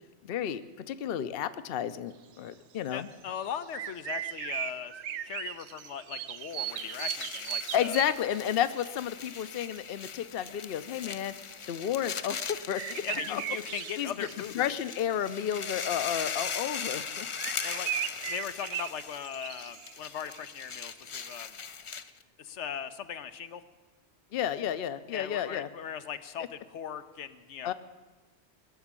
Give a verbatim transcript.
very particularly appetizing, or you know. And a lot of their food is actually uh, carryover from like, like the war or the Iraq thing. Like uh, exactly, and and that's what some of the people were saying in the in the TikTok videos. Hey man, the war is over. You yeah, you, you can get These other food. Depression era meals are are, are, are over. And like they were talking about like uh, one of our depression era meals, which was um, this uh, something on a shingle. Yeah, yeah, yeah, yeah, yeah, yeah. Where, yeah. where it was like salted pork and you know. Uh,